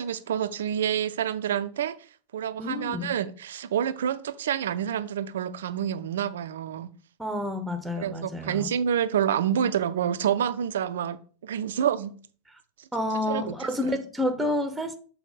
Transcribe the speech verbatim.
주고 싶어서 주위의 사람들한테 보라고 음. 하면은 원래 그런 쪽 취향이 아닌 사람들은 별로 감흥이 없나 봐요. 어, 맞아요, 그래서 맞아요. 관심을 별로 안 보이더라고요. 저만 혼자 막 그래서 어, 추천을 못 아, 근데 했어요. 저도 사실